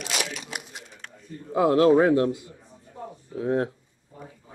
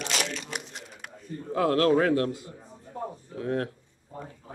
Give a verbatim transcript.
Oh, no, random. Yeah.